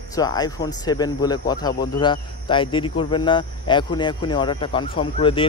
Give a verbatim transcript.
So iPhone seven বলে কথা বন্ধুরা, তাই দেরি করবেন না, এখনই এখনই অর্ডারটা কনফার্ম করে দিন।